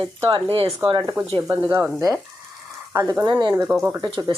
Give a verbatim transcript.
ఎత్తో అన్నీ వేసుకోవాలంటే కొంచెం ఇబ్బందిగా ఉంది, అందుకనే నేను మీకు ఒక్కొక్కటి చూపిస్తాను.